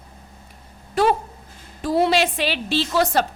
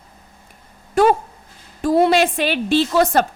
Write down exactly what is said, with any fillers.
to to में से D को सब